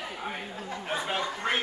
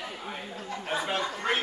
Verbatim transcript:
That's about three